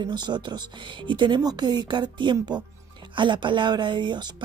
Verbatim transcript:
nosotros y tenemos que dedicar tiempo a la palabra de Dios.